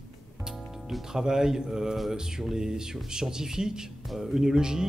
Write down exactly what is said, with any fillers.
de travail euh, sur les sur, scientifiques, euh, œnologie.